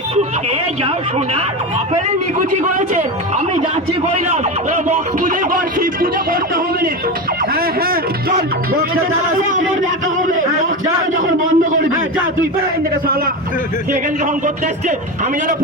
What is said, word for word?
খেয়ে যাও সোনা। আপেলের নিকুচি করেছে, আমি যাচ্ছি কইলাম বক্স পুজো কর, শিব পুজো করতে হবে না। হ্যাঁ হ্যাঁ চল, আমার দেখা হবে যখন বন্ধ করবি। যা তুই বেড়াই থেকে শালা, সেখানে যখন করতে আসছে আমি যেন